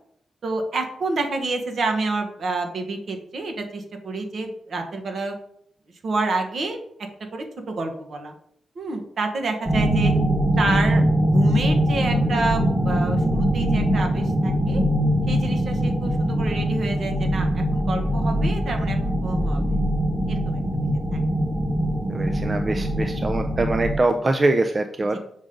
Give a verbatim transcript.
তো এখন দেখা গিয়েছে যে আমি আমার আ বেবির ক্ষেত্রে এটা চেষ্টা করি যে রাতের বেলা শোয়ার আগে একটা করে ছোট গল্প বলা। হুম? তাতে দেখা যায় যে তার ঘুমের যে একটা আ শুরুতেই যে একটা আবেশ থাকে, সেই জিনিসটা সে খুব সুন্দর করে রেডি হয়ে যায় যে না এখন গল্প হবে, তার মানে এখন ঘুম হবে। এরকম একটা বিষয় থাকে। বুঝতে পেরেছি। না বেশ, বেশ চমৎকার মানে একটা অভ্যাস হয়ে গেছে আরকি জি। ওর।